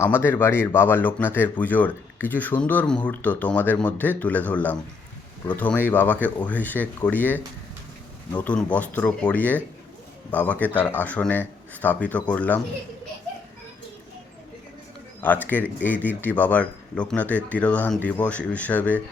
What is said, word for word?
আমাদের বাড়ির বাবা লোকনাথের পুজোর কিছু সুন্দর মুহূর্ত তোমাদের মধ্যে তুলে ধরলাম। প্রথমেই বাবাকে অভিষেক করিয়ে নতুন বস্ত্র পরিয়ে বাবাকে তার আসনে স্থাপিত করলাম। আজকের এই দিনটি বাবার লোকনাথের তিরোধান দিবস হিসাবে